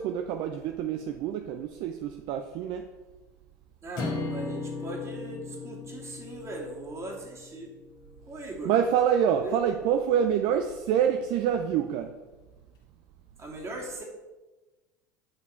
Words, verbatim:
Quando eu acabar de ver também a segunda, cara, não sei se você tá afim, né? Ah, mas a gente pode discutir sim, velho. Vou assistir. Ô, Igor. Mas fala aí, ó. Fala aí, qual foi a melhor série que você já viu, cara? A melhor série...